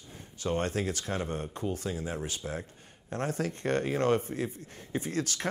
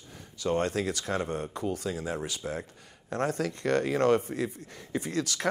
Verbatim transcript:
So I think it's kind of a cool thing in that respect. And I think, uh, you know, if, if, if it's kind